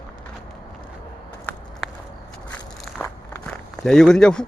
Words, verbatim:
자, 이거 이제 훅